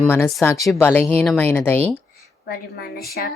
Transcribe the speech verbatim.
మనస్సాక్షి బలహీనమైనదై వారి మనస్సాక్షి